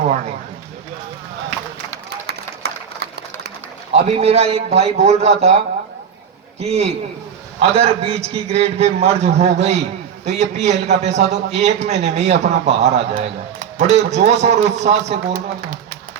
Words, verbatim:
अभी मेरा एक भाई बोल रहा था कि अगर बीच की ग्रेड पे मर्ज हो गई तो ये पीएल का पैसा तो एक महीने में ही अपना बाहर आ जाएगा। बड़े जोश और उत्साह से बोल रहा था।